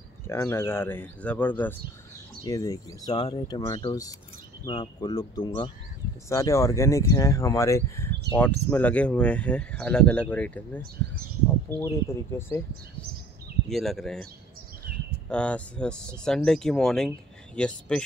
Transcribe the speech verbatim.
क्या नज़ारे हैं, ज़बरदस्त। ये देखिए सारे टमाटोज़ मैं आपको लुक दूंगा। सारे ऑर्गेनिक हैं, हमारे पॉट्स में लगे हुए हैं अलग अलग वैरायटी में, और पूरे तरीके से ये लग रहे हैं। संडे की मॉर्निंग ये स्पेशल